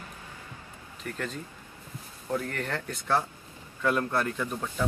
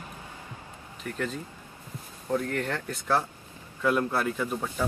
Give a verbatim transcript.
ठीक है जी। और ये है इसका कलमकारी का दुपट्टा